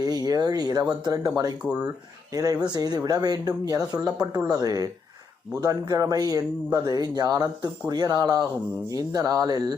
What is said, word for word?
ஏழு இருபத்தி ரெண்டு மணிக்குள் நிறைவு செய்துவிட வேண்டும் என சொல்லப்பட்டுள்ளது. புதன்கிழமை என்பது ஞானத்துக்குரிய நாளாகும். இந்த நாளில்